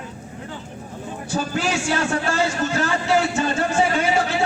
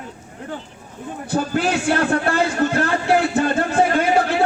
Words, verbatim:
छब्बीस या सत्ताईस गुजरात के झाझम से गए तो